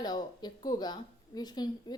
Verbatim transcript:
లో ఎక్కువగా